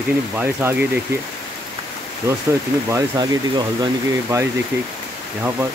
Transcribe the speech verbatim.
लेकिन बारिश आ गई देखिए दोस्तों, इतनी बारिश आ गई। देखो हल्द्वानी की बारिश देखिए यहाँ पर